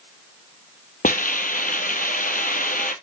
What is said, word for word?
(no speech)